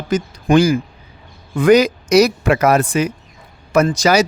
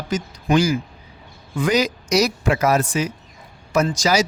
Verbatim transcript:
स्थापित हुईं वे एक प्रकार से पंचायत